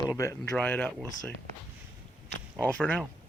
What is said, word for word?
a little bit and dry it out. We'll see. All for now.